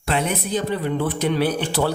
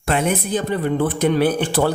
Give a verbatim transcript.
पहले से ही अपने विंडोज़ टेन में इंस्टॉल